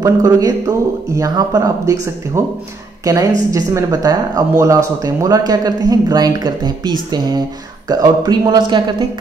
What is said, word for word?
Open करोगे तो यहाँ पर आप देख सकते हो कैनाइन्स, जैसे मैंने बताया। अब मोलार्स होते हैं, मोलार क्या करते हैं, ग्राइंड करते हैं, पीसते हैं, और प्री मोलार्स क्या करते हैं,